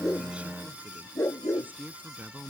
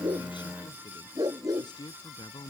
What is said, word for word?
Activated. Proceed for Bravo